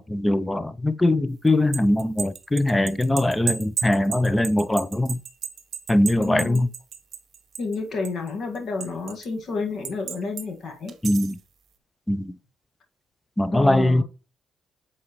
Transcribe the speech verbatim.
Mặc dù, ờ, nó cứ cứ hàng năm rồi, cứ hè cái nó lại lên hè nó lại lên một lần, đúng hông? Hình như là vậy, đúng hông? Hình như trời nóng là bắt đầu nó sinh sôi nảy nở lên thì phải. Ừm. Ừm. Mà nó lây Ờ.